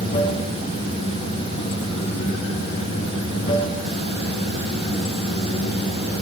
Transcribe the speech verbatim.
(no speech)